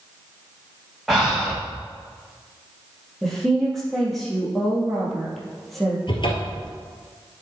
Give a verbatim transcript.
The phoenix thanks you, O Robert, said